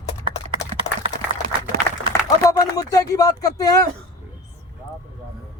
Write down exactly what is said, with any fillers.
अब अपन मुद्दे की बात करते हैं।